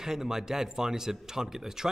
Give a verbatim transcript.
came to my dad finally said, time to get those trainers.